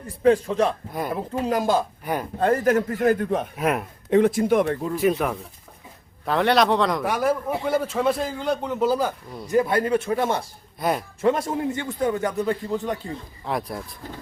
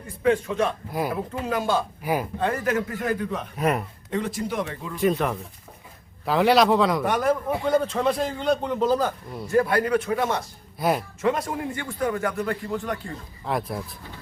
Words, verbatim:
Space সোজা এবং টুন নাম্বার, হ্যাঁ এই দেখেন পিছনে দুটো, হ্যাঁ এগুলো চিনতে হবে, গরু চিনতে হবে, তাহলে লাভবান হবে। তাহলে ও কইলে ছয় মাসে এগুলো কোনো বললাম না যে ভাই নেবে ছয়টা মাস, হ্যাঁ ছয় মাসে উনি নিজে বুঝতে পারবে যে আপনার ভাই কি বলছিল কি হলো। আচ্ছা আচ্ছা।